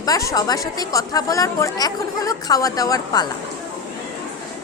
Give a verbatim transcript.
বা সবার সাথে কথা বলার পর এখন হলো খাওয়া দাওয়ার পালা।